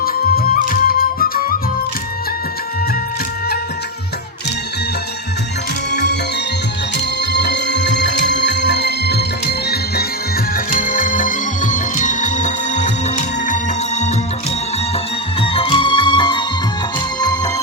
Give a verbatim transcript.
(no speech)